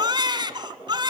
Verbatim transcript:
(no speech)